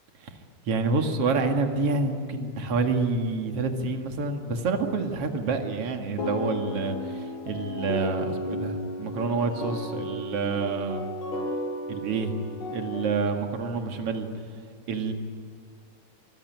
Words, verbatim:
يعني بص، ورق عنب دي يعني ممكن حوالي ثلاث سنين مثلا، بس انا باكل الحاجات الباقيه، يعني اللي هو ال ال اسمه ايه ده، المكرونه وايت صوص، ال الايه، المكرونه بشاميل،